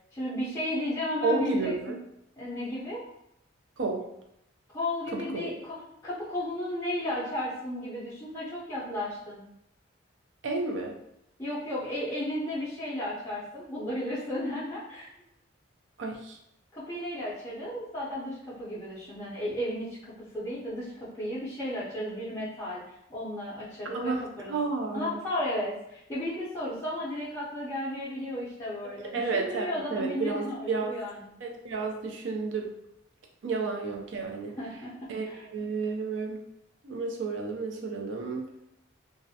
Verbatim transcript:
Şimdi bir şey diyeceğim ama Kol gibi bileceksin. mi? E, ne gibi? Kol. Kol Kapı gibi kolu. değil. Ko- kapı kolunu neyle açarsın gibi düşün. Ha, çok yaklaştın. El mi? Yok yok, e- elinde bir şeyle açarsın. Bunu da bilirsin. Ay. Kapıyı neyle açarız? Zaten dış kapı gibi düşün. Hani e- evin iç kapısı değil de dış kapıyı bir şeyle açarız. Bir metal. Onunla açarız ve kaparız. Anahtar. Anahtar, evet. Ya bilgi sorusu ama direkt akla gelmeyebiliyor işte böyle. Evet, Düşündürüyor evet, adamı, evet. bildiğin Biraz, soruyor biraz, yani. evet, biraz düşündüm. Yalan yok yani. Ee, ne soralım, ne soralım?